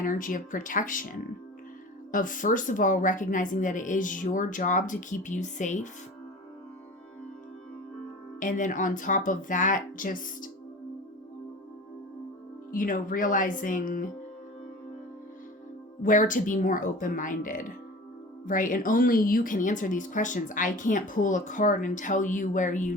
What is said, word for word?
energy of protection, of first of all recognizing that it is your job to keep you safe. And then on top of that, just, you know, realizing where to be more open-minded, right? And only you can answer these questions. I can't pull a card and tell you where you